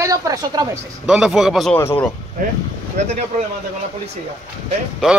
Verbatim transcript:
He ido preso otras veces. ¿Dónde fue que pasó eso, bro? ¿Eh? Yo he tenido problemas con la policía. ¿Eh? ¿Dónde?